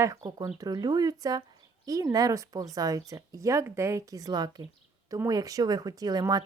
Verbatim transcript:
легко контролюються і не розповзаються, як деякі злаки. Тому, якщо ви хотіли мати